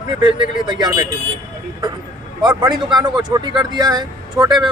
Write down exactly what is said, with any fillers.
भेजने के लिए तैयार बैठे हुए और बड़ी दुकानों को छोटी कर दिया है। छोटे